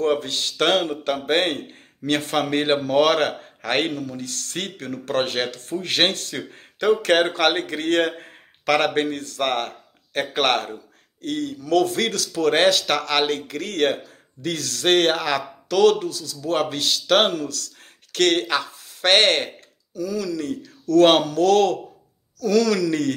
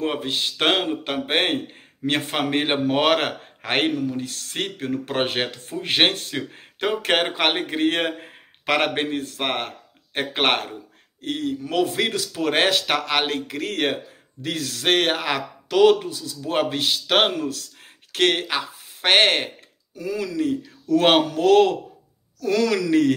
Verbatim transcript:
avistando também. Minha família mora aí no município, no projeto Fulgêncio. Então eu quero com alegria parabenizar, é claro, e movidos por esta alegria, dizer a todos os boavistanos que a fé une, o amor une.